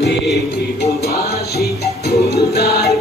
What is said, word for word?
ভালোবাসি